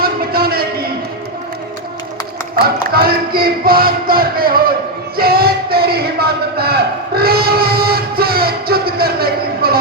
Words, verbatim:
बचाने की अक्ल की बात करते हो, जे तेरी हिम्मत है